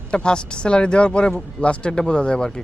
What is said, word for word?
একটা first salary দেওয়ার পরে লাস্টেরটা বোঝা যায় আর কি